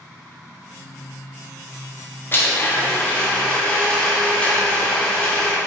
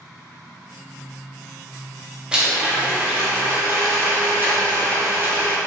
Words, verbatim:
(no speech)